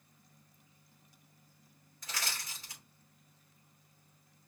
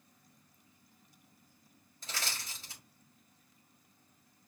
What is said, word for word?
(no speech)